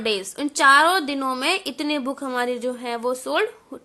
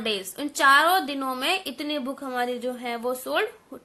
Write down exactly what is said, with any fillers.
days, इन चारों दिनों में इतनी बुक हमारी जो है वो सोल्ड